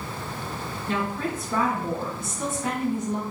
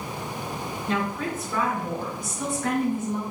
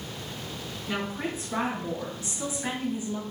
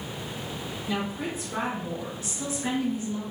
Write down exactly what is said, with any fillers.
Now Prince Radabor is still spending his money.